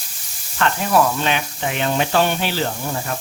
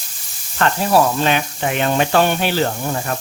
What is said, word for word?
ผัดให้หอมนะแต่ยังไม่ต้องให้เหลืองนะครับ